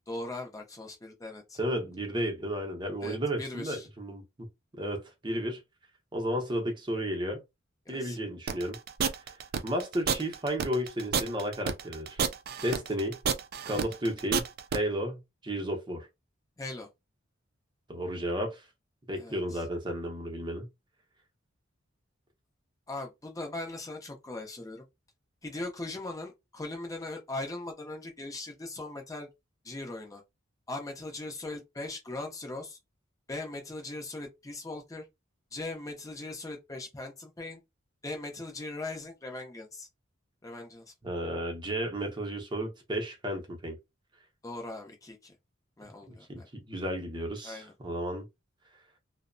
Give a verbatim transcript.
Doğru abi, Dark Souls birde evet. Değil mi? birdeydi değil mi? Aynen. Yani evet, oynadım hepsini de. Şimdi, evet, bir bir. O zaman sıradaki soru geliyor. Bilebileceğini yes. düşünüyorum. Master Chief hangi oyun serisinin ana karakteridir? Destiny, Call of Duty, Halo, Gears of War. Halo. Doğru cevap. Bekliyordum evet. zaten senden bunu bilmeni. Abi bu da ben de sana çok kolay soruyorum. Hideo Kojima'nın Konami'den ayrılmadan önce geliştirdiği son Metal Gear oyunu. A. Metal Gear Solid beş Ground Zeroes, B. Metal Gear Solid Peace Walker, C. Metal Gear Solid beş Phantom Pain, D. Metal Gear Rising Revengeance. Revengeance. Ee, C. Metal Gear Solid beş Phantom Pain. Doğru abi, iki iki. iki iki. Güzel gidiyoruz. Aynen. O zaman